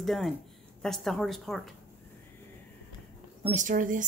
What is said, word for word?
Done. That's the hardest part. Let me stir this.